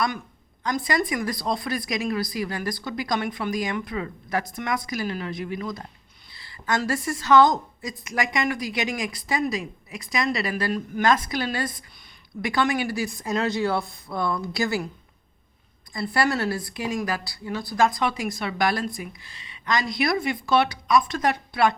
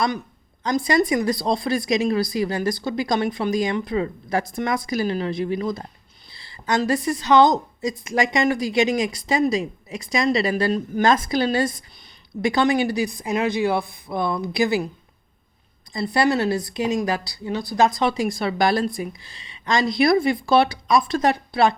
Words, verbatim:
I'm I'm sensing this offer is getting received, and this could be coming from the Emperor. That's the masculine energy, we know that. And this is how it's like kind of the getting extended, extended, and then masculine is becoming into this energy of um, giving, and feminine is gaining that, you know, so that's how things are balancing. And here we've got, after that practice,